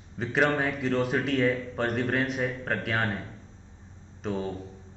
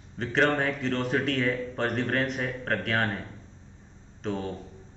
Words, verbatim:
विक्रम है, क्यूरोसिटी है, परसिवरेंस है, प्रज्ञान है। तो